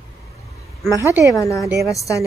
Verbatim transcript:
ಮಹಾದೇವನ ದೇವಸ್ಥಾನ